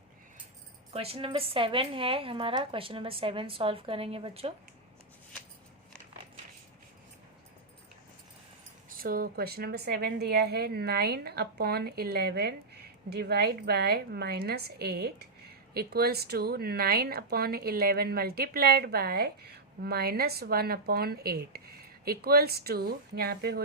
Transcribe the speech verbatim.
Question number seven है हमारा, question number seven solve करेंगे बच्चों। सो क्वेश्चन नंबर सेवन दिया है nine upon eleven divide by minus eight equals to nine upon eleven multiplied by minus one upon eight equals to, यहाँ पे हो